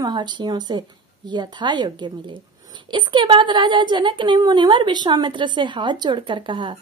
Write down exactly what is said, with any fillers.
महर्षियों से यथा योग्य मिले। इसके बाद राजा जनक ने मुनिवर विश्वामित्र से हाथ जोड़कर कहा,